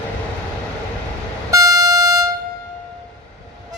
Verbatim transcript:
(no speech)